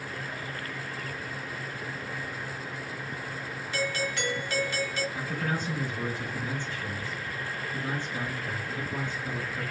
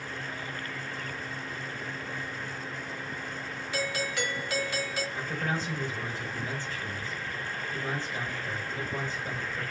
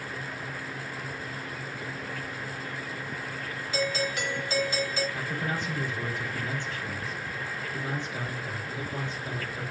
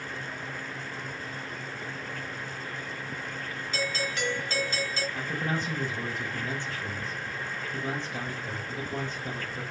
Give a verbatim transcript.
After pronouncing these words a few minutes ago, he glanced down at her, little glass covered